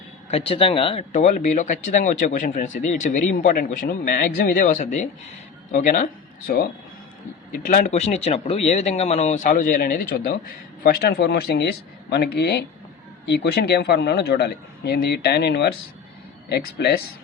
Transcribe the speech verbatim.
ఖచ్చితంగా twelve below ఖచ్చితంగా వచ్చే క్వశ్చన్ ఫ్రెండ్స్ ఇది. It's very important question, maximum ఇదే వస్తుంది. ఓకేనా? సో ఇట్లాంటి క్వశ్చన్ ఇచ్చినప్పుడు ఏ విధంగా మనం సాల్వ్ చేయాలనేది చూద్దాం. First and foremost thing is మనకి ఈ క్వశ్చన్కి ఏం ఫార్ములానో చూడాలి. ఏంది? Tan inverse X plus